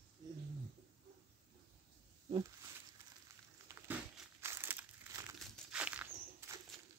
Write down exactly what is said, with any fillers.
(no speech)